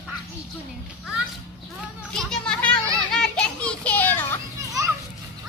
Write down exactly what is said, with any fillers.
ปากอีกคนหนึ่งคิดจะมาห้ามหัวหน้าแก๊งดีเคเหรอ